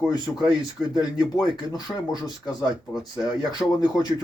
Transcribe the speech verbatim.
якоюсь українською дальнібойкою. Ну, що я можу сказати про це? Якщо вони хочуть